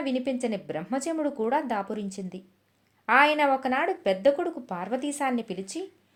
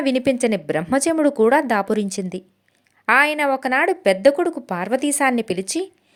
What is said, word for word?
వినిపించని బ్రహ్మచముడు కూడా దాపురించింది. ఆయన ఒకనాడు పెద్ద కొడుకు పార్వతీశాన్ని పిలిచి,